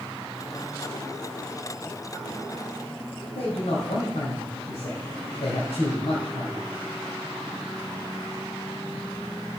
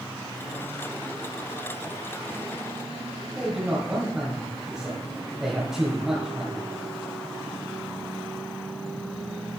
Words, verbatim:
They do not want money, he said. They have too much money.